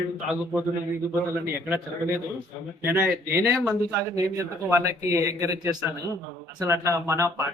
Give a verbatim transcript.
తాగుబోతులు దిగుబోతులని ఎక్కడా జరగలేదు. నేనే నేనే మందు తాగి నేను ఎందుకు వాళ్ళకి ఎంకరేజ్ చేస్తాను. అసలు అట్లా మన